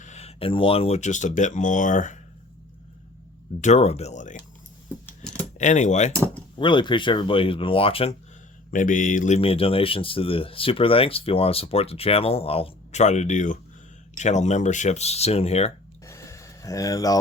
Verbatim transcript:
and one with just a bit more durability. Anyway, really appreciate everybody who's been watching. Maybe leave me a donations to the Super Thanks if you want to support the channel. I'll try to do channel memberships soon here. And I'll